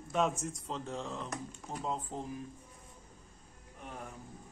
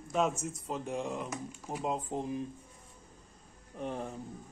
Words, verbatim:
that's it for the um, mobile phone um,